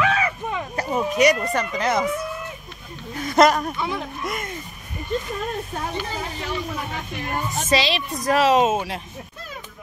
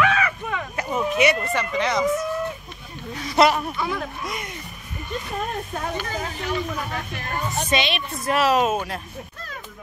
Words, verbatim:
That little kid was something else. I'm gonna. It's just not as satisfying when I got to Safe zone.